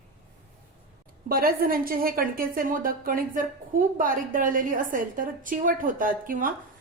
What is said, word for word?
बऱ्याच जणांचे हे कणकेचे मोदक कणिक जर खूप बारीक दळलेली असेल तर चिवट होतात किंवा